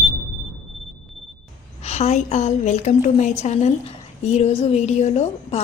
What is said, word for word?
Hi all, welcome to my channel. ఈరోజు వీడియోలో